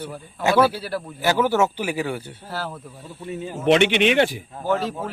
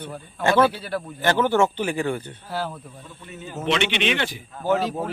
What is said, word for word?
এখনো যেটা বুঝি এখনো তো রক্ত লেগে রয়েছে। হ্যাঁ হতে পারে। বডি কি নিয়ে গেছে? বডি